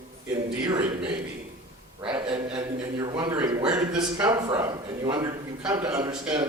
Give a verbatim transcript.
endearing, maybe, right? And, and, and you're wondering, where did this come from? And you, under, you come to understand